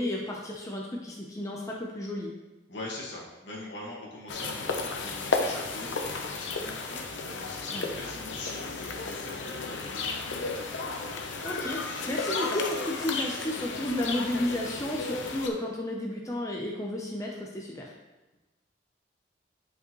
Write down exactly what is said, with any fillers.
et partir sur un truc qui, qui n'en sera que plus joli. Ouais, c'est ça. Même vraiment pour commencer à merci beaucoup pour toutes ces astuces autour de la mobilisation, surtout quand on est débutant et qu'on veut s'y mettre, c'était super.